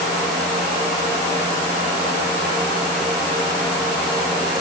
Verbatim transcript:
(no speech)